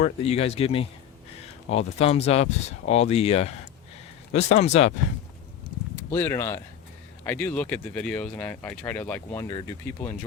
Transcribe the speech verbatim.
that you guys give me, all the thumbs ups, all the uh, those thumbs up. Believe it or not, I do look at the videos and I, I try to like wonder, do people enjoy